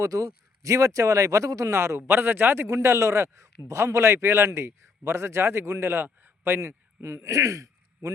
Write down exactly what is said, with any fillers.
పోతూ జీవోత్సవాలై బతుకుతున్నారు. భరత జాతి గుండెల్లో బాంబులై పేలండి. భరత జాతి గుండెల పై